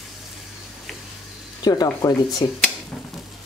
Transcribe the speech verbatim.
চুলাটা অফ করে দিচ্ছি।